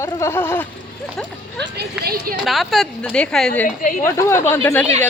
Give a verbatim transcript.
ના તો દેખાય છે મોઢું બંધ નથી જતું.